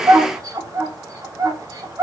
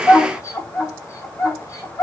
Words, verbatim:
(no speech)